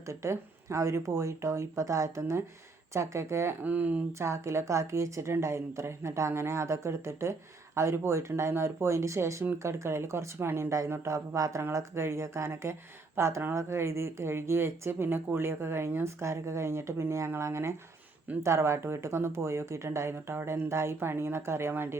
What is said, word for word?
എടുത്തിട്ട് അവർ പോയിട്ടോ. ഇപ്പോൾ താഴത്തുനിന്ന് ചക്കയൊക്കെ ചാക്കിലൊക്കെ ആക്കി വെച്ചിട്ടുണ്ടായിരുന്നു ഇത്രേ. എന്നിട്ട് അങ്ങനെ അതൊക്കെ എടുത്തിട്ട് അവർ പോയിട്ടുണ്ടായിരുന്നു. അവർ പോയതിന് ശേഷം എനിക്ക് അടുക്കളയിൽ കുറച്ച് പണി ഉണ്ടായിരുന്നു കേട്ടോ. അപ്പോൾ പാത്രങ്ങളൊക്കെ കഴുകി വെക്കാനൊക്കെ പാത്രങ്ങളൊക്കെ കഴുകി കഴുകി വെച്ച് പിന്നെ കുളിയൊക്കെ കഴിഞ്ഞ് നിസ്കാരമൊക്കെ കഴിഞ്ഞിട്ട് പിന്നെ ഞങ്ങളങ്ങനെ തറവാട്ട് വീട്ടിലേക്കൊന്ന് പോയി നോക്കിയിട്ടുണ്ടായിരുന്നു കേട്ടോ. അവിടെ എന്തായി പണി എന്നൊക്കെ അറിയാൻ വേണ്ടി.